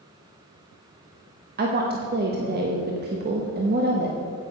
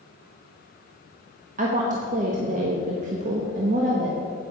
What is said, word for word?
I want to play today with good people, and what of it?